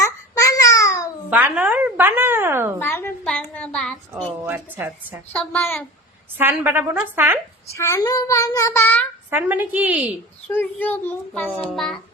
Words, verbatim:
বানাও বানর বানাও বানর বানাবা ও আচ্ছা আচ্ছা সব বানাও সান বানাবো না সান সানও বানাবা সান মানে কি সূর্য মুখ বানাবা